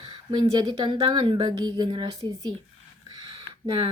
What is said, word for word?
menjadi tantangan bagi generasi Z. Nah,